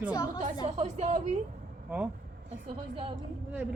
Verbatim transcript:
Co, chodź, chodź, chodź, chodź,